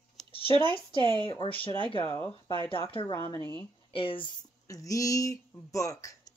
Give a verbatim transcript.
Should I Stay or Should I Go by Doctor Ramani is the book